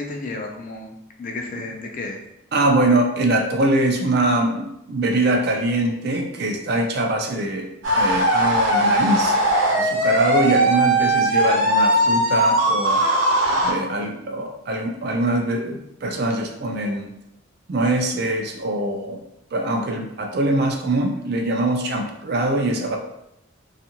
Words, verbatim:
te lleva? Como, ¿de qué se, de qué es? Ah, bueno, el atole es una bebida caliente que está hecha a base de eh, agua y maíz azucarado y algunas veces lleva alguna fruta o, eh, al, o al, algunas personas les ponen nueces o, aunque el atole más común le llamamos champurrado y es a